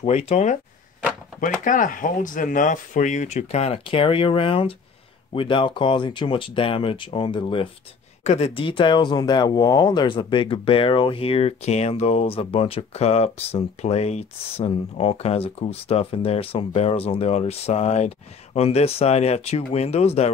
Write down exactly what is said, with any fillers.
weight on it, but it kind of holds enough for you to kind of carry around without causing too much damage on the lift. Look at the details on that wall. There's a big barrel here, candles, a bunch of cups and plates and all kinds of cool stuff in there. Some barrels on the other side. On this side you have two windows that